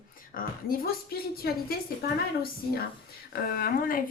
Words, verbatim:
Hein. Niveau spiritualité, c'est pas mal aussi. Hein. Euh, à mon avis,